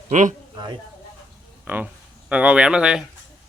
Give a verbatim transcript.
หืมหายเอาต้องเอาแหวนมาใส่